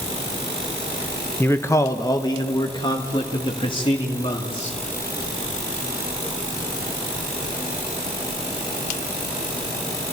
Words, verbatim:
He recalled all the inward conflict of the preceding months.